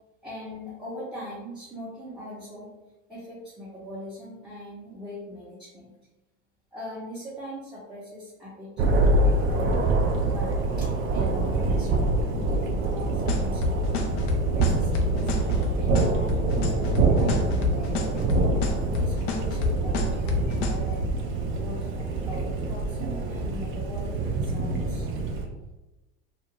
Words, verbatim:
And over time, smoking also affects metabolism and weight management. Uh, nicotine suppresses appetite and craving, while elongated smoking prolongs insulin resistance and type two diabetes. This leads to diabetic uh, both diabetic person and metabolic disorders.